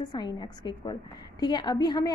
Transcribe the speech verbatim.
Sine x के equal. ठीक है, अभी हमें